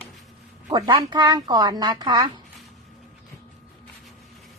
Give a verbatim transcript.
กดด้านข้างก่อนนะคะ